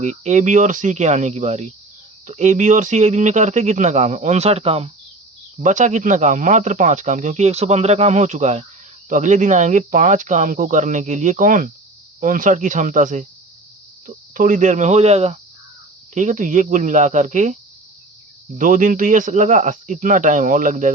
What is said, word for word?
A B और सी के आने की बारी। तो ए बी और सी एक दिन में करते कितना काम है, उनसठ काम। बचा कितना काम, मात्र पाँच काम, क्योंकि एक सौ पंद्रह काम हो चुका है। तो अगले दिन आएंगे पाँच काम को करने के लिए, कौन, उनसठ की क्षमता से। तो थोड़ी देर में हो जाएगा, ठीक है। तो ये कुल मिला करके दो दिन तो ये लगा, इतना टाइम और लग जाएगा।